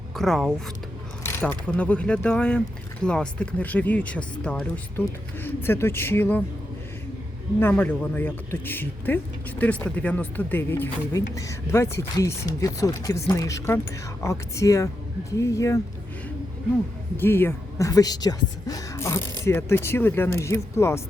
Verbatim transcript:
Крафт. Так воно виглядає. Пластик, нержавіюча сталь. Ось тут це точило. Намальовано як точити. чотириста дев'яносто дев'ять гривень. двадцять вісім відсотків знижка. Акція діє. Ну, діє весь час. Акція точили для ножів пластик.